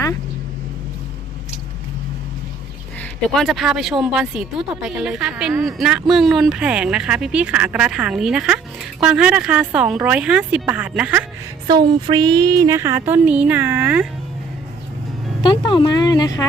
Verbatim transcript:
เดี๋ยวกวางจะพาไปชมบอนสีตู้ต่อไปกันเลยค่ะเป็นณเมืองนนแผลงนะคะพี่ๆขากระถางนี้นะคะกวางให้ราคาสองร้อยห้าสิบบาทนะคะส่งฟรีนะคะต้นนี้นะต้นต่อมานะคะ